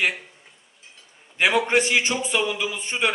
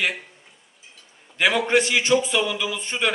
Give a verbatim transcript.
Demokrasiyi çok savunduğumuz şu dönem